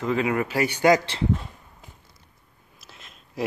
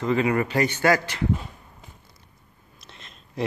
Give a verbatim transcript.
So we're going to replace that.